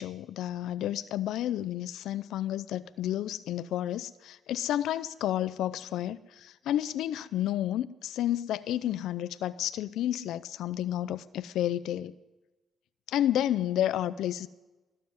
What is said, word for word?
So the, there's a bioluminescent fungus that glows in the forest. It's sometimes called foxfire, and it's been known since the eighteen hundreds but still feels like something out of a fairy tale. And then there are places